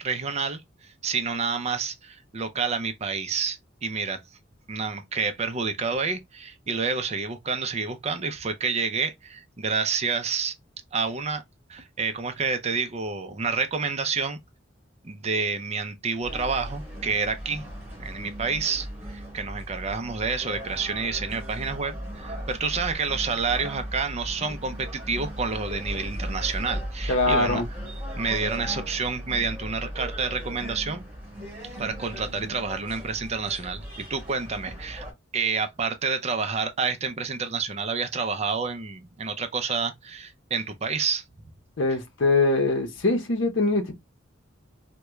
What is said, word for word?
regional, sino nada más local a mi país. Y mira, nada, quedé perjudicado ahí y luego seguí buscando, seguí buscando y fue que llegué gracias a una, eh, ¿cómo es que te digo? Una recomendación de mi antiguo trabajo que era aquí, en mi país, que nos encargábamos de eso, de creación y diseño de páginas web. Pero tú sabes que los salarios acá no son competitivos con los de nivel internacional. Claro. Y bueno, me dieron esa opción mediante una carta de recomendación para contratar y trabajar en una empresa internacional. Y tú cuéntame, eh, aparte de trabajar a esta empresa internacional, ¿habías trabajado en, en otra cosa en tu país? Este, sí, sí, yo he tenido